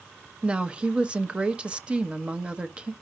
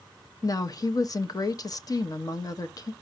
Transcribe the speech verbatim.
Now he was in great esteem among other